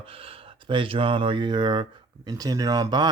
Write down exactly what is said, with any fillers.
space drone or you're intending on buying